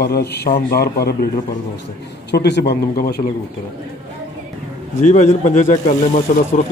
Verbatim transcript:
पर शानदार पर ब्रीडर पर दोस्त है, छोटी सी बांधम का माशाल्लाह कबूतर है जी। भाई जन पंजे चेक कर ले माशाल्लाह।